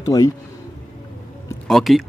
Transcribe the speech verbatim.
Estão aí, ok?